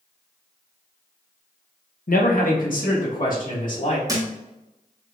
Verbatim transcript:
Never having considered the question in this light.